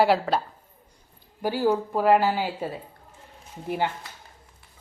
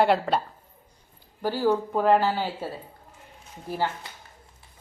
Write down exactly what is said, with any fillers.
ಗಡ್ಬಡ ಬರೀ ಏಳು ಪುರಾಣನೇ ಆಯ್ತದೆ ದಿನ.